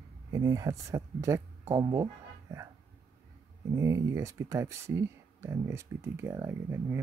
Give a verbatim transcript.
Ini headset jack combo ya. Ini U S B Type C dan U S B tiga lagi, dan ini